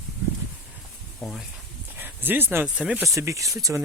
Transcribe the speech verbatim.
Ой. Звісно, самі по собі кислиці, вони